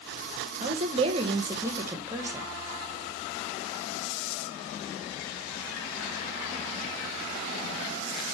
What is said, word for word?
I was a very insignificant person.